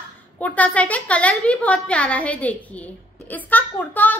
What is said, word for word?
Kurta set है। Colour भी बहुत प्यारा है, देखिए इसका कुर्ता और